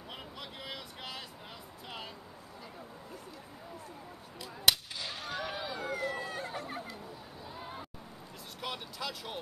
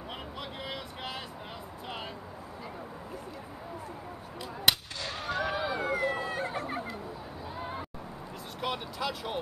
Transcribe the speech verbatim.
Want to plug your ears, guys? Now's the time. This is called the touch hole.